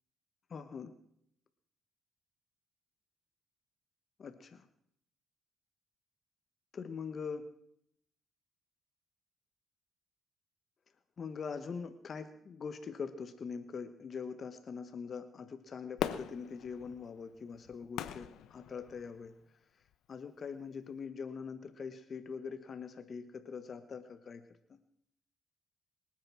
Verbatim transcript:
हां, हां. अच्छा. तर मग अ, मग अजून काय गोष्टी करतोस तू नेमकं जेवत असताना समजा अजून चांगल्या पद्धतीने ते जेवण व्हावं किंवा सर्व गोष्टी हाताळता याव्यात. अजून काही म्हणजे तुम्ही जेवणानंतर काही स्वीट वगैरे खाण्यासाठी एकत्र जाता का काय करता?